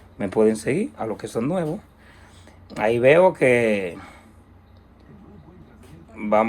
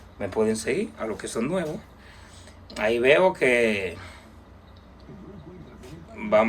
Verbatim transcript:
me pueden seguir a los que son nuevos. Ahí veo que vamos